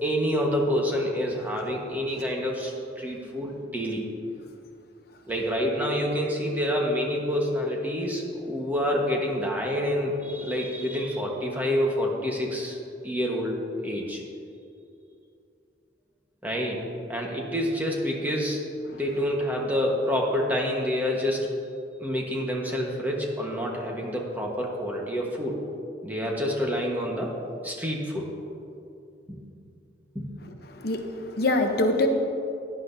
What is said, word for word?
any of the person is having any kind of street food daily. Like right now you can see there are many personalities who are getting died in like within forty-five or forty-six year old age, right? And it is just because they don't have the proper time, they are just making themselves rich or not having the proper quality of food, they are just relying on the street food. Ye- yeah, I totally